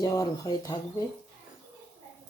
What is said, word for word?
যাওয়ার ভয় থাকবে।